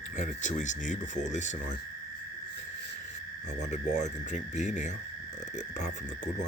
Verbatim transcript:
I had a Tooheys New before this, and I I wondered why I can drink beer now, apart from the good one.